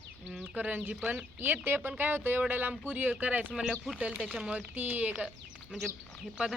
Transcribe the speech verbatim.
करंजी पण येते, पण काय होतं एवढ्या लांब कुरिअर करायचं म्हणलं फुटेल, त्याच्यामुळे ती एक म्हणजे हे पदार्थ